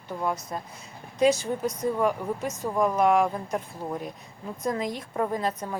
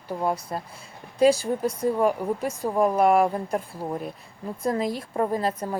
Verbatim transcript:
користувався. Теж виписувала, виписувала в Інтерфлорі. Ну це не їх провина, це моя.